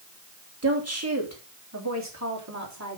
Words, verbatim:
Don't shoot, a voice called from outside